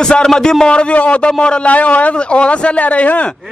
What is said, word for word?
sar madi mor vi oda mor lai oda se le rahe hain